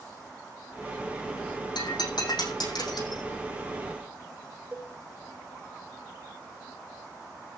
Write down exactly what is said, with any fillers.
(no speech)